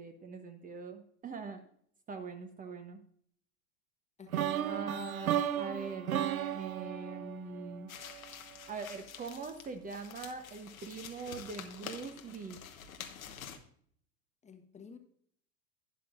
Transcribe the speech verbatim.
tiene sentido. Está bueno, está bueno. Ah, a ver, eh, a ver, ¿cómo se llama el primo de Bruce Lee? El primo.